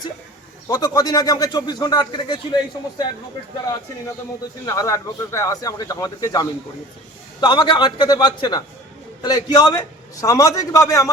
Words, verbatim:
কত কদিন আগে আমাকে চব্বিশ ঘন্টা আটকে রেখেছিল এই সমস্ত অ্যাডভোকেট যারা আছেন, ইনাদের মধ্যে ছিলেন আরও অ্যাডভোকেটরা আসে আমাকে আমাদেরকে জামিন করিয়েছে, তো আমাকে আটকাতে পারছে না, তাহলে কি হবে? সামাজিকভাবে আমার